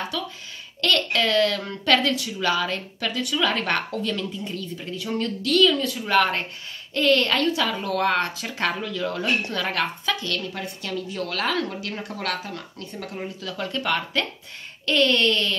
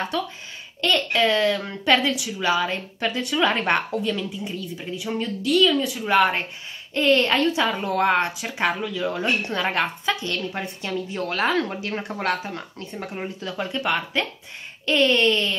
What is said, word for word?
e ehm, perde il cellulare, perde il cellulare, va ovviamente in crisi perché dice oh mio Dio il mio cellulare, e aiutarlo a cercarlo glielo, lo aiuta una ragazza che mi pare si chiami Viola, non vuol dire una cavolata ma mi sembra che l'ho letto da qualche parte, e